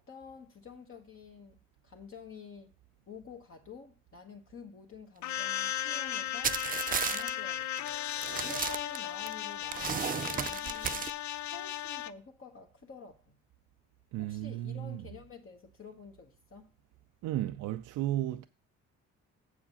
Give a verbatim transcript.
어떤 부정적인 감정이 오고 가도 나는 그 모든 감정을 수용해서 안아줘야겠다. 이런 마음으로 마음을 훨씬 더 효과가 크더라고. 혹시 음. 이런 개념에 대해서 들어본 적 있어? 응, 얼추